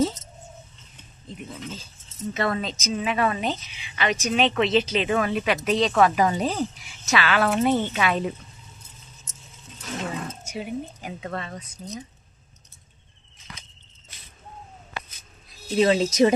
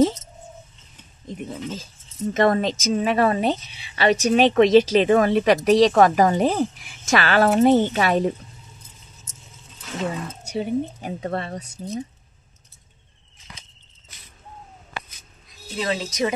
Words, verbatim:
ఇదిగోండి ఇంకా ఉన్నాయి, చిన్నగా ఉన్నాయి. అవి చిన్నవి కొయ్యట్లేదు, ఓన్లీ పెద్దయ్యే కొద్దాంలే. చాలా ఉన్నాయి ఈ కాయలు. ఇదిగోండి చూడండి ఎంత బాగా వస్తున్నాయో. ఇదిగోండి చూడండి.